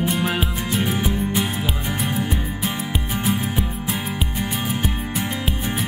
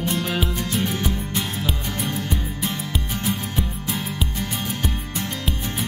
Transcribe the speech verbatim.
(no speech)